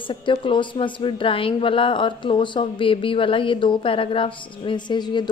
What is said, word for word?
सकते हो clothes must be drawing वाला और क्लोथ्स ऑफ बेबी वाला, ये दो पैराग्राफ्स में से ये दो